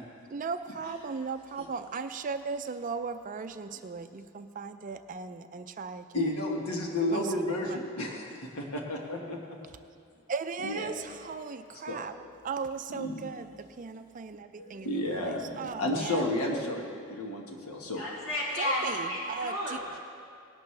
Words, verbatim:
No problem, no problem. I'm sure there's a lower version to it. You can find it and and try You again. know, this is the lower version. It is? Holy crap. So, Oh, it was so good. The piano playing and everything in your voice. yeah. Oh I'm man. sorry, I'm sorry. I didn't want to fail. So, Don't be. Uh, do,